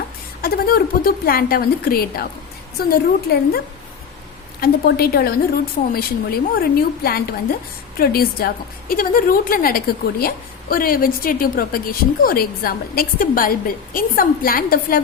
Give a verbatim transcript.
அது வந்து ஒரு புது பிளான்ட்டாக வந்து கிரியேட் ஆகும். ஸோ இந்த ரூட்லேருந்து அந்த பொட்டேட்டோவில் வந்து ரூட் ஃபார்மேஷன் மூலியமாக ஒரு நியூ பிளான்ட் வந்து ப்ரொடியூஸ்ட் ஆகும். இது வந்து ரூட்டில் நடக்கக்கூடிய ஒரு வெஜிடேட்டிவ் ப்ரொபகேஷனுக்கு ஒரு example. Next பல்பிள். In some plant the flower